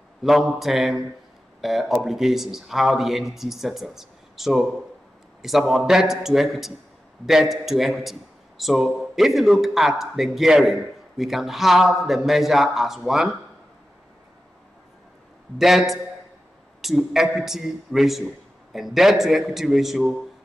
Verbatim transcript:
long-term uh, obligations, how the entity settles. So it's about debt to equity, debt to equity. So if you look at the gearing, we can have the measure as one, debt to equity ratio. And debt to equity ratio